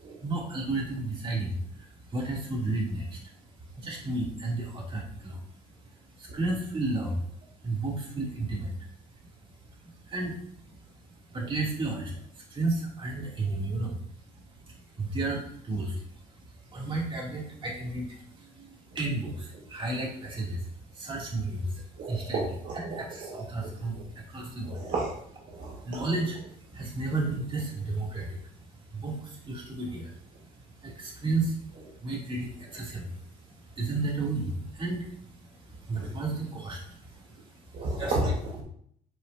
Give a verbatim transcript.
No algorithm deciding what I should read next. Just me and the author alone. Screens feel loud and books feel intimate. And but let's be honest, screens aren't the enemy, you know. They are tools. On my tablet, I can read ten books, highlight passages, search meanings instantly, and access authors from across the world. Knowledge has never been this democratic. Books used to be rare. Like screens made reading accessible. Isn't that a win? And but what's the cost? That's right.